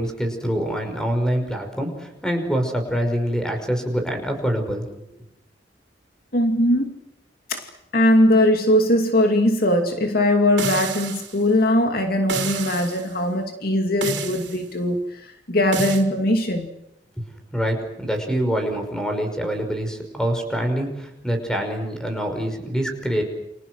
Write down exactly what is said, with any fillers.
skills through an online platform, and it was surprisingly accessible and affordable. Mhm. And the resources for research. If I were back in school now, I can only imagine how much easier it would be to gather information. Right? The sheer volume of knowledge available is outstanding. The challenge uh, now is discrete